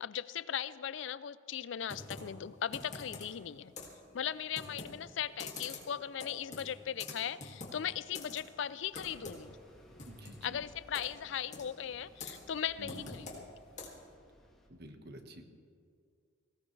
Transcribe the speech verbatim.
अब जब से प्राइस बढ़े हैं ना, वो चीज़ मैंने आज तक नहीं, तो अभी तक खरीदी ही नहीं है। मतलब मेरे माइंड में ना सेट है कि उसको अगर मैंने इस बजट पे देखा है तो मैं इसी बजट पर ही खरीदूंगी। अगर इसे प्राइस हाई हो गए हैं तो मैं नहीं खरीदूंगी। बिल्कुल अच्छी